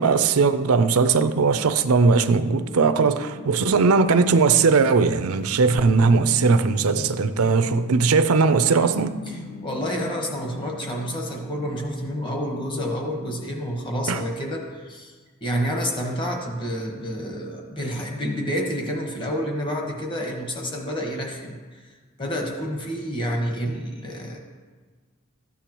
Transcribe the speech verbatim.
بقى السياق بتاع المسلسل هو الشخص ده مبقاش موجود فخلاص. وخصوصا انها ما كانتش مؤثرة قوي، يعني انا مش شايفها انها مؤثرة في المسلسل. انت شو انت شايفها انها مؤثرة اصلا؟ والله انا اصلا ما اتفرجتش على المسلسل كله، انا شفت منه اول جزء او اول جزئين وخلاص على كده. يعني انا استمتعت ب... ب... بالح... بالبدايات اللي كانت في الاول، لان بعد كده المسلسل بدأ يرخم. بدأ تكون فيه يعني